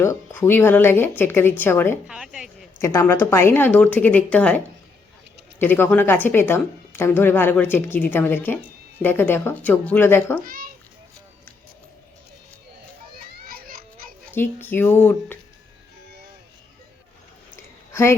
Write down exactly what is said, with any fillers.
খুবই ভালো লাগে, চেটকাতে ইচ্ছা করে, কিন্তু আমরা তো পাই না, দূর থেকে দেখতে হয়। যদি কখনো কাছে পেতাম তা আমি ধরে ভালো করে চেটকিয়ে দিতাম এদেরকে। দেখো দেখো চোখগুলো দেখো, কি কিউট। হয়ে